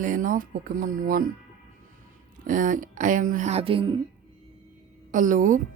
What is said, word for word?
lane of Pokemon one. uh, I am having a loop